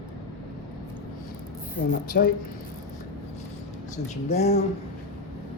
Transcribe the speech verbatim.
Pull them up tight, cinch them down.